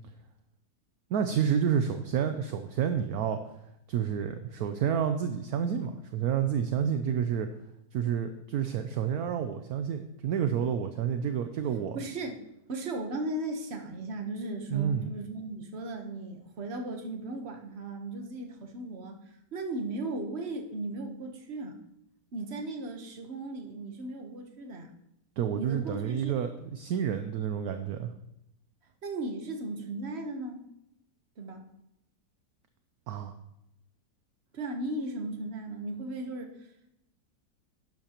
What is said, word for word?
那其实就是首先，首先你要就是首先让自己相信嘛，首先让自己相信这个是就是就是先首先要让我相信，就那个时候的我相信这个这个我不是不是，我刚才在想一下，就是说就嗯是说你说的，你回到过去，你不用管它了，你就自己讨生活，那你没有未你没有过去啊，你在那个时空里你是没有过去的呀，对我就是你的过等于一去是，个新人的那种感觉。那你是怎么存在的呢？对吧？啊，对啊，你以什么存在呢？你会不会就是